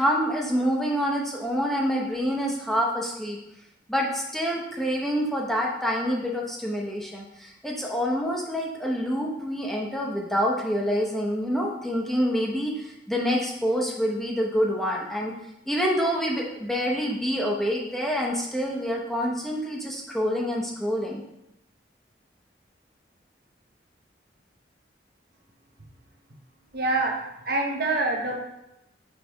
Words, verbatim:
thumb is moving on its own and my brain is half asleep, but still craving for that tiny bit of stimulation. It's almost like a loop we enter without realizing, you know, thinking maybe the next post will be the good one. And even though we b- barely be awake there, and still we are constantly just scrolling and scrolling. Yeah, and the